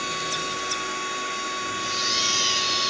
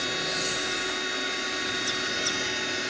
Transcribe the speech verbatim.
(no speech)